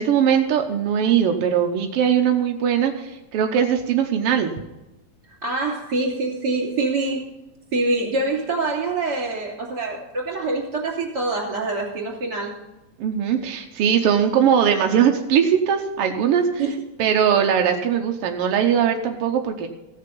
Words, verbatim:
este momento no he ido, pero vi que hay una muy buena, creo que es Destino Final. Ah, sí, sí, sí, sí vi, sí vi. Yo he visto varias de, o sea, creo que las he visto casi todas, las de Destino Final. Ujú. Sí, son como demasiado explícitas algunas, pero la verdad es que me gustan. No la he ido a ver tampoco porque